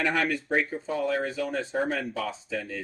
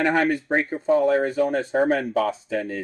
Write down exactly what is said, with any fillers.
Anaheim is Breaker Fall, Arizona is Herman, Boston is